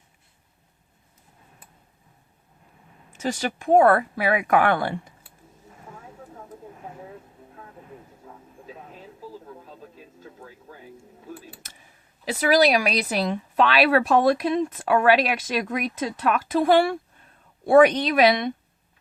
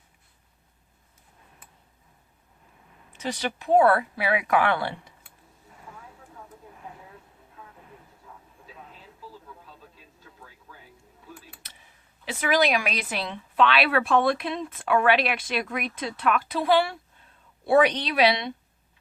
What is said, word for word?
to support Merrick Garland. Five Republican senators have agreed to talk with a handful of Republicans to break rank, including... It's really amazing. Five Republicans already actually agreed to talk to him, or even